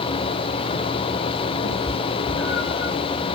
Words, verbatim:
(no speech)